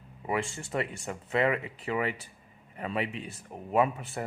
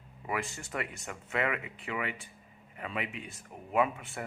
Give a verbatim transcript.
resistor is a very accurate and maybe it's one percent